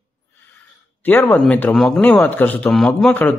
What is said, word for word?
ત્યારબાદ મિત્રો મગની વાત કરશું તો મગમાં ખેડૂત